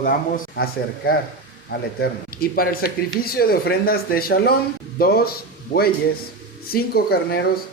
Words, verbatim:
podamos acercar al Eterno. Y para el sacrificio de ofrendas de Shalom, dos bueyes, cinco carneros